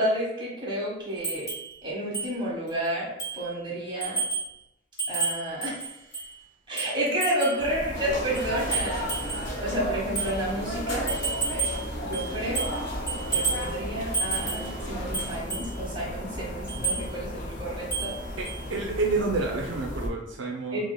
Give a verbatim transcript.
Es que creo que en último lugar pondría a... Es que se me ocurren muchas personas. O sea, por ejemplo, en la música, yo creo que pondría a Simon Simons o Simon Simmons, no sé cuál es el correcto. ¿Él, él de dónde era? Déjame acordar, Simon...